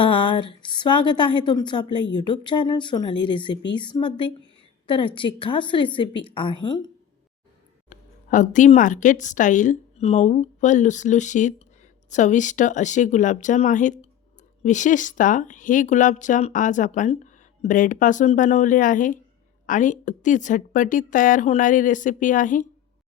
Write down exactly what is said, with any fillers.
तर स्वागत आहे तुमचं आपल्या यूट्यूब चॅनल सोनाली रेसिपीजमध्ये। तर आजची खास रेसिपी आहे अगदी मार्केट स्टाईल मऊ व लुसलुशीत चविष्ट असे गुलाबजाम आहेत। विशेषतः हे गुलाबजाम आज आपण ब्रेडपासून बनवले आहे आणि अगदी झटपटीत तयार होणारी रेसिपी आहे।